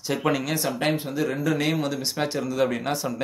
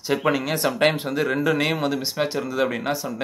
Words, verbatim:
Check பண்ணிங்க. Sometimes வந்து ரெண்டு நேம் வந்து மிஸ்மேட்ச் இருந்தது அப்படின்னா சம்டைம்ஸ்